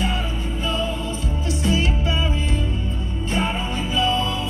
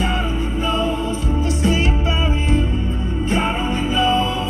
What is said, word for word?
God only knows. They say about you. God only knows.